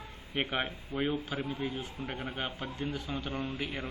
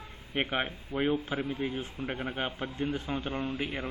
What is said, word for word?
ఇక వయోపరిమితి చూసుకుంటే కనుక పద్దెనిమిది సంవత్సరాల నుండి ఇరవై